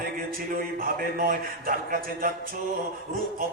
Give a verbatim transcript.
গেছিল এইভাবে নয়, যার কাছে যাচ্ছ রূপ